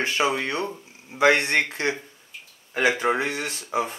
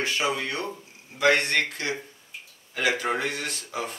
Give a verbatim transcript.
show you basic electrolysis of